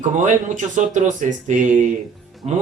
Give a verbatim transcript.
Como ven, muchos otros, este...